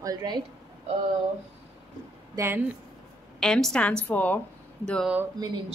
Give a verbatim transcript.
All right. Uh, then M stands for the meninges.